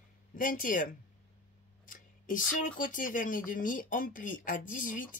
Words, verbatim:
vingt et un. Et sur le côté vingt et demi, on plie à dix-huit